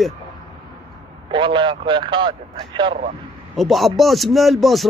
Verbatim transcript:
والله يا اخوي خادم اتشرف. ابو عباس من البصره.